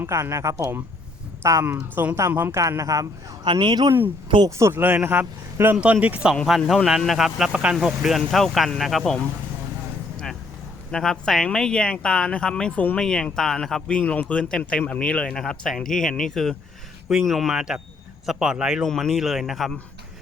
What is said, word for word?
พร้อมกันนะครับผมต่ำสูงต่ำพร้อมกันนะครับอันนี้รุ่นถูกสุดเลยนะครับเริ่มต้นที่ สองพัน เท่านั้นนะครับรับประกันหกเดือนเท่ากันนะครับผมนะครับแสงไม่แยงตานะครับไม่ฟุ้งไม่แยงตานะครับวิ่งลงพื้นเต็มๆแบบนี้เลยนะครับแสงที่เห็นนี่คือวิ่งลงมาจากสปอตไลท์ลงมานี่เลยนะครับ